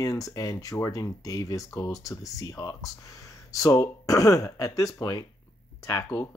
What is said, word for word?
and Jordan Davis goes to the Seahawks. So at this point, tackle,